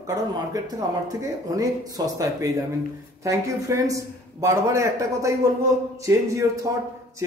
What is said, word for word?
কারণ মার্কেট থেকে আমার থেকে অনেক সস্তায় পেয়ে যাবেন। Thank you friends. বারবার একটা কথাই বলবো, চেঞ্জ ইউর থট।